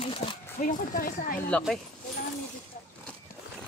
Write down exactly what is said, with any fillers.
Ang laki.